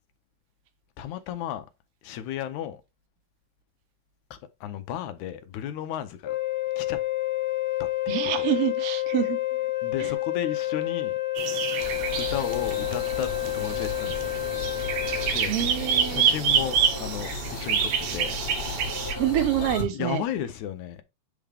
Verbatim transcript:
たまたま渋谷のあのバーでブルーノマーズが来ちゃったっていうでそこで一緒に歌を歌ったって友達が言ってたんですよ。で写真もあの一緒に撮ってて、とんでもないですね。やばいですよね。